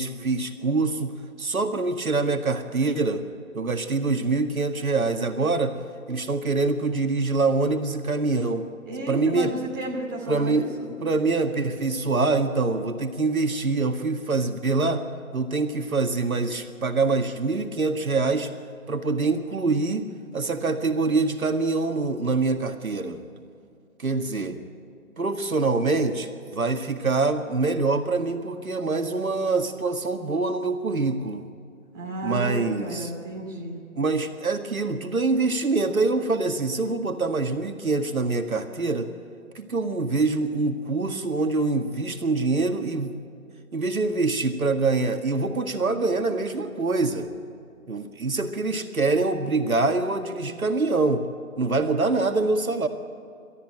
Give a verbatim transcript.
fiz curso, só para me tirar minha carteira, eu gastei dois mil e quinhentos reais. Agora, eles estão querendo que eu dirija lá ônibus e caminhão. Para mim, para mim, para me aperfeiçoar, então, eu vou ter que investir. Eu fui fazer lá, eu tenho que fazer mais, pagar mais mil e quinhentos reais para poder incluir essa categoria de caminhão no, na minha carteira. Quer dizer, profissionalmente vai ficar melhor para mim, porque é mais uma situação boa no meu currículo. Ah, mas, mas é aquilo, tudo é investimento. Aí eu falei assim, se eu vou botar mais mil e quinhentos na minha carteira, por que, que eu não vejo um curso onde eu invisto um dinheiro e, em vez de eu investir para ganhar, e eu vou continuar ganhando a mesma coisa. Isso é porque eles querem obrigar eu a dirigir caminhão. Não vai mudar nada meu salário.